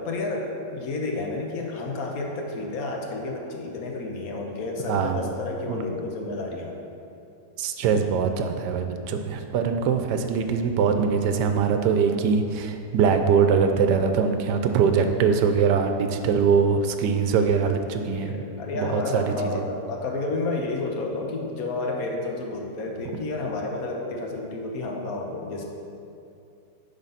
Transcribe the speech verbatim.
पर यार ये देखा है मैंने कि हम काफी हद तक फ्री थे, आजकल के बच्चे इतने फ्री नहीं है, उनके सर पे दस हाँ, तरह की होती है उनको जिम्मेदारियां। स्ट्रेस बहुत ज़्यादा है भाई बच्चों में, पर उनको फैसिलिटीज़ भी बहुत मिली है। जैसे हमारा तो एक ही ब्लैक बोर्ड रखते रहता था, उनके यहाँ तो प्रोजेक्टर्स वगैरह, डिजिटल वो स्क्रीन्स वगैरह लग चुकी हैं, अरे यार बहुत सारी चीज़ें। कभी कभी मैं यही सोच रहा हूँ कि जब हमारे पेरेंट्स हमसे बोलते थे कि यार हमारे पास अगर इतनी फैसिलिटी होती हम कहाँ होते जैसे